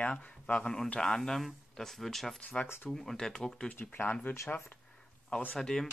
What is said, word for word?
waren unter anderem das Wirtschaftswachstum und der Druck durch die Planwirtschaft. Außerdem